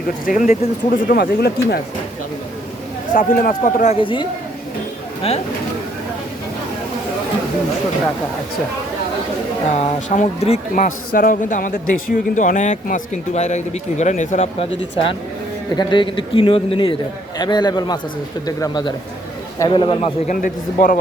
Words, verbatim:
সেখানে দেখতে ছোটো ছোটো মাছ, এগুলো কী মাছ? সাফিলা মাছ। কত টাকা কেজি? হ্যাঁ, দুশো টাকা। আচ্ছা, সামুদ্রিক মাছ ছাড়াও কিন্তু আমাদের দেশীয় কিন্তু অনেক মাছ কিন্তু বাইরে কিন্তু বিক্রি করেন। এছাড়া আপনারা যদি চান এখান থেকে কিন্তু কিনেও কিন্তু নিয়ে যেতে অ্যাভেলেবেল মাছ আছে চৌদ্দগ্রাম বাজারে, অ্যাভেলেবেল মাছ। এখানে দেখতেছি বড়